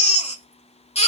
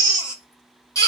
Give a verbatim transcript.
(no speech)